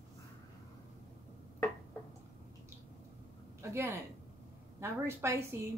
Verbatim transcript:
Again, not very spicy.